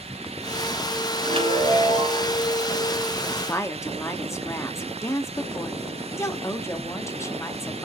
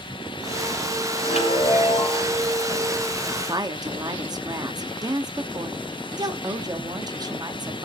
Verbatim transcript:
Fire to light its grasp, dance before you. Tell Ojo Warranty she might survive.